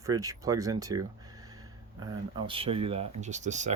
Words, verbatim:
fridge plugs into, and I'll show you that in just a second.